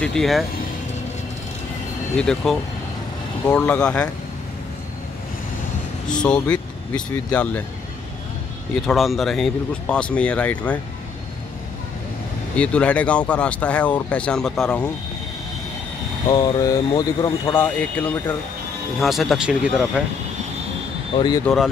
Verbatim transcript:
City है। ये देखो बोर्ड लगा है शोभित विश्वविद्यालय। ये थोड़ा अंदर है, बिल्कुल पास में है राइट में। ये दुल्हड़े गांव का रास्ता है और पहचान बता रहा हूँ। और मोदीपुरम थोड़ा एक किलोमीटर यहाँ से दक्षिण की तरफ है। और ये दोरा